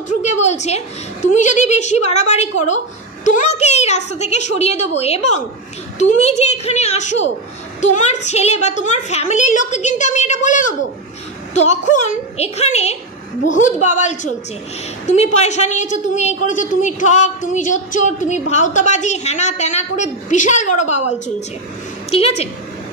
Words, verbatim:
শত্রুকে বলছে তুমি যদি বেশি বাড়াবাড়ি করো তোমাকে এই রাস্তা থেকে সরিয়ে দেবো, এবং তুমি যে এখানে আসো তোমার ছেলে বা তোমার ফ্যামিলির লোককে কিন্তু আমি এটা বলে দেবো। তখন এখানে বহুত বাওয়াল চলছে, তুমি পয়সা নিয়েছো, তুমি এই করেছো, তুমি ঠক, তুমি জোচ্চোর, তুমি ভাওতাবাজি, হ্যানা ত্যানা করে বিশাল বড় বাওয়াল চলছে। ঠিক আছে।